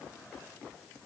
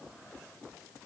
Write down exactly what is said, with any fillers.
(no speech)